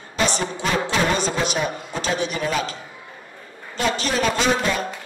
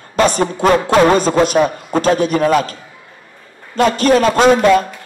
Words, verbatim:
basi mkuu wa mkoa uweze kuacha kutaja jina lake. Na kila anapoenda